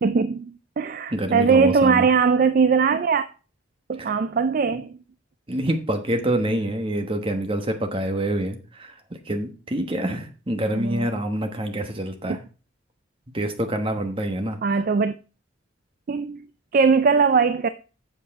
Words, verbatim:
गर्मी का अरे मौसम है। तुम्हारे आम का सीजन आ गया। आम पक गए। नहीं, पके तो नहीं है, ये तो केमिकल से पकाए हुए हुए हैं। लेकिन ठीक है, गर्मी है, हम्म, आराम ना खाएं कैसे चलता है। टेस्ट तो करना पड़ता ही है ना। हाँ तो बट केमिकल अवॉइड कर।